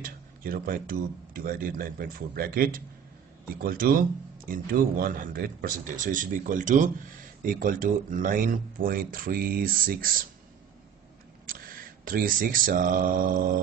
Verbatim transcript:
zero point two divided nine point four bracket equal to into one hundred percentage. So it should be equal to equal to nine point three six three six uh